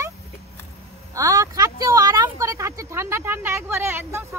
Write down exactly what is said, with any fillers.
খাচ্ছে, ও আরাম করে খাচ্ছে, ঠান্ডা ঠান্ডা একবারে একদম।